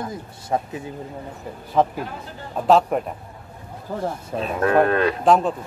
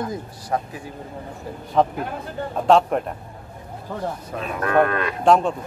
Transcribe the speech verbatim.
সাত কেজি পরিমাণ আছে। সাত কেজি। আর দাঁত কয়টা? ছয়টা। ছয়টা। দাম কত?